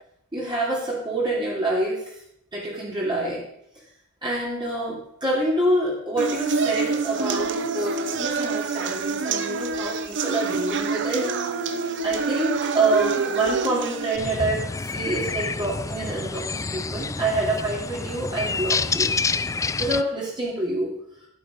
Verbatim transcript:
You have a support in your life that you can rely. And uh, coming to what you said about the misunderstandings and you know how people are dealing with it, I think uh, one common trend that I see is like blocking and unblocking people. I had a fight with you, I blocked you without listening to you.